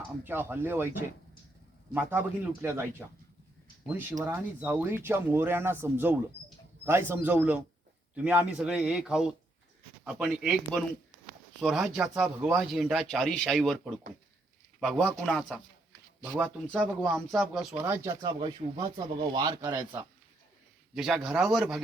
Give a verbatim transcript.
आमच्या हल्ले व्हायचे, माता भगिनी लुटल्या जायच्या. म्हणून शिवरायांनी जावळीच्या मोहऱ्यांना समजवलं. काय समजवलं? तुम्ही आम्ही सगळे एक आहोत, आपण एक बनू, स्वराज्याचा भगवा झेंडा चारी शाईवर फडकू. भगवा कुणाचा? भगवा तुमचा, भगवा आमचा, भगवा स्वराज्याचा, भगवा शुभाचा, भगवा वार करायचा. ज्याच्या घरावर